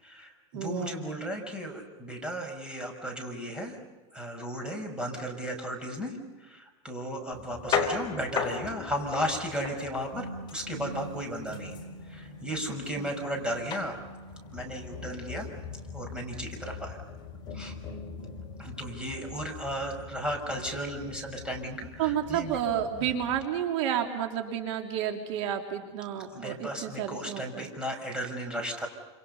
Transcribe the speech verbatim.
वो मुझे बोल रहा है कि बेटा ये आपका जो ये है अ, रोड है ये बंद कर दिया अथॉरिटीज़ ने, तो आप वापस आ जाओ बेटर रहेगा। हम लास्ट की गाड़ी थे वहाँ पर, उसके बाद वहाँ कोई बंदा नहीं है। ये सुन के मैं थोड़ा डर गया, मैंने यू टर्न लिया और मैं नीचे की तरफ आया। तो ये और आ, रहा कल्चरल मिसअंडरस्टैंडिंग का। तो मतलब ये अ, बीमार नहीं हुए आप, मतलब बिना गियर के आप इतना मेरे अ, पास इतने मेरे सारे को उस टाइम पे वहाँ इतना एड्रेनलिन रश था